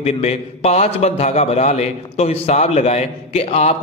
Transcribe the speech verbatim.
दिन में पांच बंद धागा बना लें तो हिसाब लगाएं कि आप